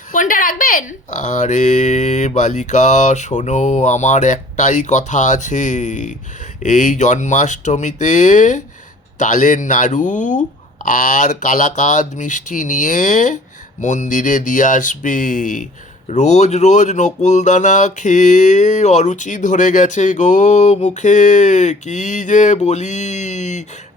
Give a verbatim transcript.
কোনটা রাখবেন? আরে বালিকা শোনো, আমার একটাই কথা আছে। এই জন্মাষ্টমীতে তালের নাড়ু আর কালাকাঁদ মিষ্টি নিয়ে মন্দিরে দিয়ে আসবে। রোজ রোজ নকুলদানা খেয়ে অরুচি ধরে গেছে গো মুখে, কি যে বলি।